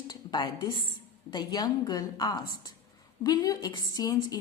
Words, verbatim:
By this, the young girl asked, "Will you exchange